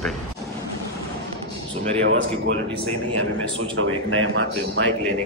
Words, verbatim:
पे। सो मेरी आवाज़ की क्वालिटी सही नहीं है, अभी मैं सोच रहा हूँ एक नया माइक लेने